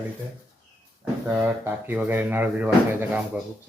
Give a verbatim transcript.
इथे आता टाकी वगैरे नळ बिळ वाचायचं काम करू.